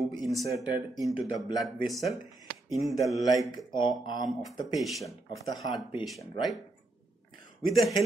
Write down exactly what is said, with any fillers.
inserted into the blood vessel in the leg or arm of the patient, of the heart patient, right? With the help